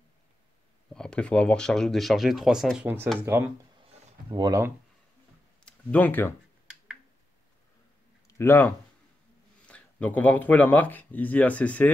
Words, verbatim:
Après, il faudra avoir chargé ou déchargé. trois cent soixante-seize grammes. Voilà. Donc, là, donc on va retrouver la marque Easy A C C.